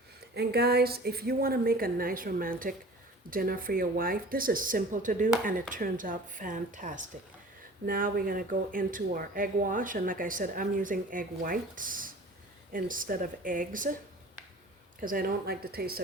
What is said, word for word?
And guys, if you want to make a nice romantic dinner for your wife, this is simple to do and it turns out fantastic. Now we're going to go into our egg wash, and like I said, I'm using egg whites instead of eggs because I don't like the taste of